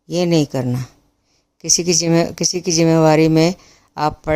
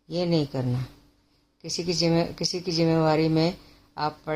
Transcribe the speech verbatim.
ये नहीं करना। किसी की जिम्मे किसी की जिम्मेवारी में आप पड़